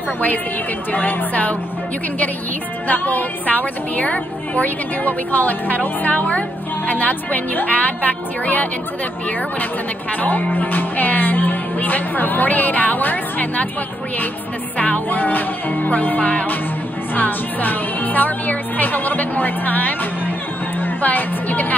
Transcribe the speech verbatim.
different ways that you can do it. So you can get a yeast that will sour the beer, or you can do what we call a kettle sour, and that's when you add bacteria into the beer when it's in the kettle and leave it for forty-eight hours, and that's what creates the sour profile. Um, so sour beers take a little bit more time, but you can add